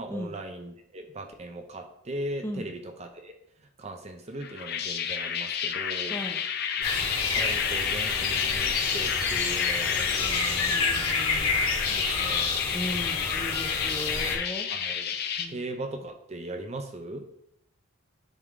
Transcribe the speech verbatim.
オンラインで馬券を買って、うん、テレビとかで観戦するっていうのも全然ありますけど、はい、やはりこう現地にしてっていうのは本当にいいですね。うん、いいですよ。あの競馬とかってやります？